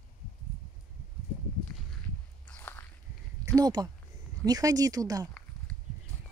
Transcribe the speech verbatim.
Кнопа, не ходи туда.